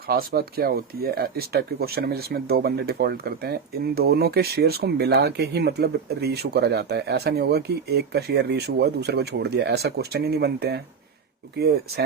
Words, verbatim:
खास बात क्या होती है इस टाइप के क्वेश्चन में जिसमें दो बंदे डिफॉल्ट करते हैं, इन दोनों के शेयर्स को मिला के ही मतलब रीइशू करा जाता है। ऐसा नहीं होगा कि एक का शेयर रीइशू हुआ दूसरे को छोड़ दिया, ऐसा क्वेश्चन ही नहीं बनते हैं, क्योंकि